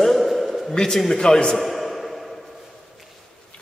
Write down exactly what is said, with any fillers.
Meeting the Kaiser.